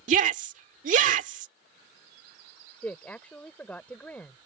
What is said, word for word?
Yes! Yes! Dick actually forgot to grin.